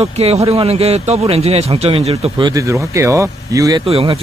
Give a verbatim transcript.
어떻게 활용하는 게 더블 엔진의 장점인지를 또 보여드리도록 할게요. 이후에 또 영상